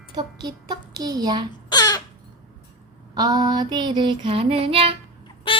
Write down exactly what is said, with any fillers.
토끼 토끼야 어디를 가느냐